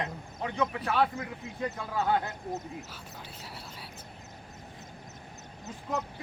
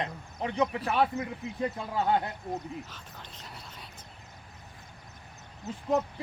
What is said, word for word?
और जो पचास मीटर पीछे चल रहा है वो भी उसको